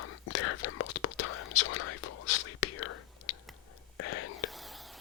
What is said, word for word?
There have been multiple times when I fall asleep here, and